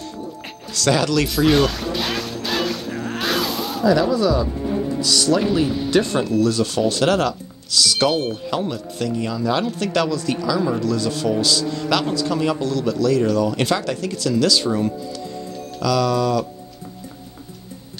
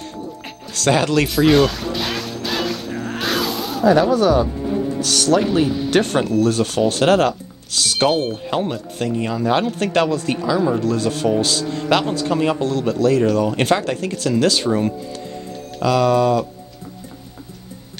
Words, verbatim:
Sadly for you. Alright, that was a slightly different Lizalfos. It had a skull helmet thingy on there. I don't think that was the armored Lizalfos. That one's coming up a little bit later, though. In fact, I think it's in this room. Uh,